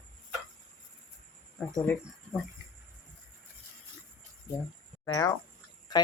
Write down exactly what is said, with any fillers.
ตัวเล็กเดี๋ยวแล้ว